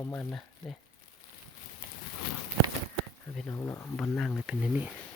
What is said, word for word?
มันนะเด้พี่น้องเนาะบนนั่งเลยเป็นนี่